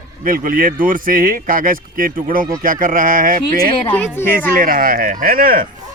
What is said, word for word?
बिल्कुल, ये दूर से ही कागज के टुकड़ों को क्या कर रहा है, पेन खींच ले रहा है, है ना।